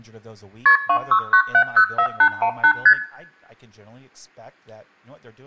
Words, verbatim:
hundred of those a week, whether they're in my building or not in my building, I, I can generally expect that, you know what, they're doing